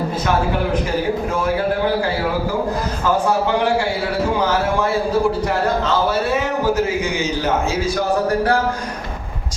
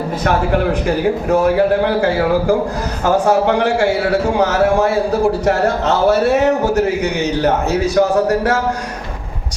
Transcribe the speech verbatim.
ശാദിക്കളെ ബഹിഷ്കരിക്കും, രോഗികളുടെ മേൽ കൈകളെടുക്കും, അവ സർപ്പങ്ങളെ കയ്യിലെടുക്കും, മാരകമായി എന്ത് കുടിച്ചാലും അവരെ ഉപദ്രവിക്കുകയില്ല. ഈ വിശ്വാസത്തിന്റെ